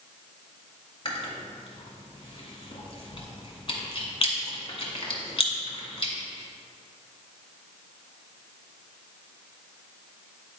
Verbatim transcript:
(no speech)